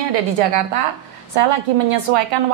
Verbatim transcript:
Ada di Jakarta, saya lagi menyesuaikan